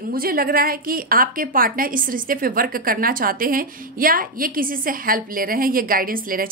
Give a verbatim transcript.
मुझे लग रहा है कि आपके पार्टनर इस रिश्ते पे वर्क करना चाहते हैं या ये किसी से हेल्प ले रहे हैं, ये गाइडेंस ले रहे हैं।